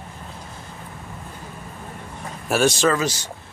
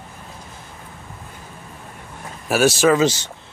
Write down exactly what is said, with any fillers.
Now this service